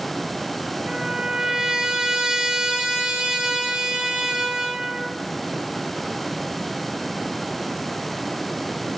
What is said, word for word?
(no speech)